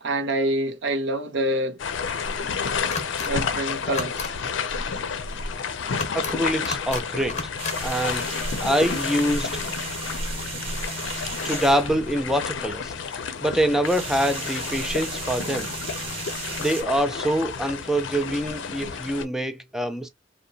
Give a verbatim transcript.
and I I love the vibrant colors. Acrylics are great, and I used to dabble in watercolors, but I never had the patience for them. They are so unforgiving if you make a mistake.